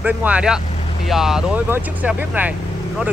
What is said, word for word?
Bên ngoài đấy ạ, thì uh, đối với chiếc xe vê i pê này nó được